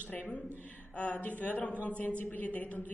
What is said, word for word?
Streben, die Förderung von Sensibilität und